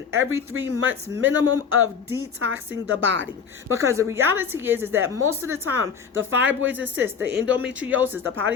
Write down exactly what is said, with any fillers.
every three months minimum of detoxing the body. Because the reality is, is that most of the time, the fibroids and cysts, the endometriosis, the poly